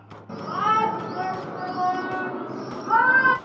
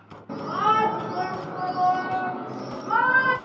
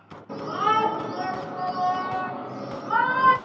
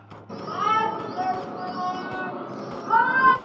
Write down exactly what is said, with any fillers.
(no speech)